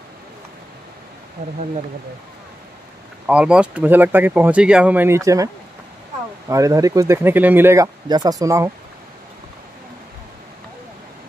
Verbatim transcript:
Almost मुझे लगता है कि पहुंच ही गया हूँ मैं नीचे में, और इधर ही कुछ देखने के लिए मिलेगा जैसा सुना हूँ।